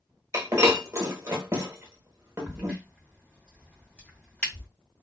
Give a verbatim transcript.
(no speech)